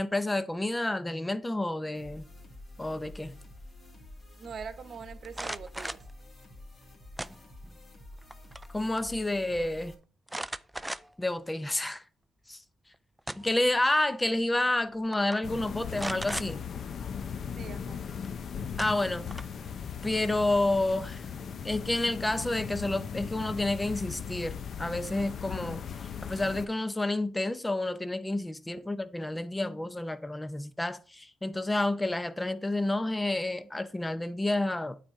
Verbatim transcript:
¿Empresa de comida, de alimentos o de, o de qué? No, era como una empresa de botellas. ¿Cómo así de, de botellas? Que le, ah, que les iba como a dar algunos botes o algo así. Sí, ajá. Ah, bueno. Pero es que en el caso de que solo, es que uno tiene que insistir. A veces es como, a pesar de que uno suene intenso, uno tiene que insistir porque al final del día vos sos la que lo necesitas. Entonces, aunque la otra gente se enoje, al final del día